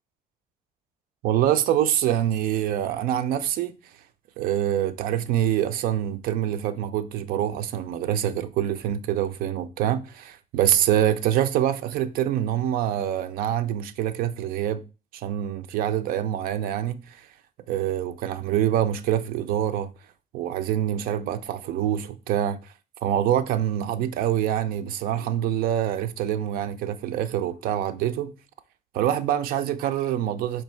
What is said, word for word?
والله يا اسطى بص يعني انا عن نفسي آه، تعرفني اصلا الترم اللي فات ما كنتش بروح اصلا المدرسه غير كل فين كده وفين وبتاع. بس آه، اكتشفت بقى في اخر الترم ان هم ان انا عندي مشكله كده في الغياب عشان في عدد ايام معينه يعني. آه، وكان عملوا لي بقى مشكله في الاداره وعايزيني مش عارف بقى ادفع فلوس وبتاع. فالموضوع كان عبيط قوي يعني، بس انا الحمد لله عرفت المه يعني كده في الاخر وبتاع وعديته. فالواحد بقى مش عايز يكرر الموضوع ده